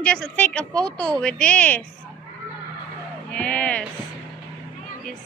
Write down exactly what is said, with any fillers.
Just take a photo with this. Yes.